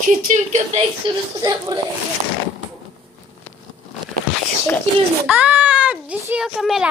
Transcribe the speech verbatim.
Küçük köpek sürüsü de buraya gel. Çekilin. Aa, düşüyor kamera.